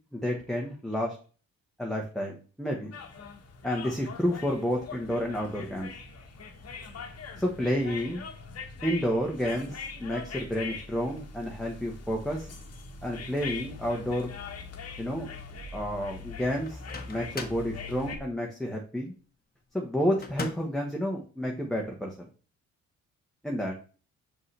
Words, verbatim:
that can last a lifetime, maybe. And this is true for both indoor and outdoor games. So playing indoor games makes your brain strong and help you focus, and playing outdoor, you know, uh, games makes your body strong and makes you happy. So both type of games, you know, make you better person in that.